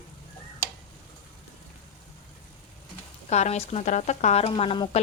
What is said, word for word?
కారం వేసుకున్న తర్వాత కారం మన ముక్కలు